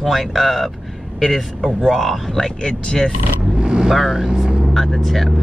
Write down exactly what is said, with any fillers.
point of it is raw, like it just burns on the tip.